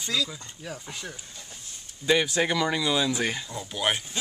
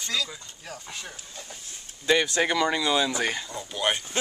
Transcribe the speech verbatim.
Fee? Yeah, for sure. Dave, say good morning to Lindsay. Oh boy.